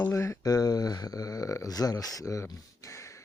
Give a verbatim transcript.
Але е, е, зараз е,